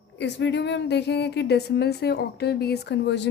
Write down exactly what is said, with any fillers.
इस वीडियो में हम देखेंगे कि डेसिमल से ऑक्टल बेस कन्वर्जन